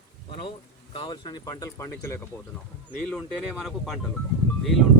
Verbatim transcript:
మనం కావాల్సిన పంటలు పండించలేకపోతున్నాం. నీళ్లు ఉంటేనే మనకు పంటలు, నీళ్లు